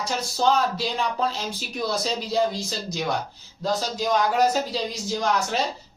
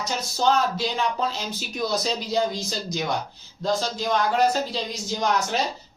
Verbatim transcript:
પાછળ સો અધ્યાયના પણ એમસીક્યુ હશે બીજા વીસ જેવા, દસક જેવા આગળ હશે, બીજા વીસ જેવા આશરે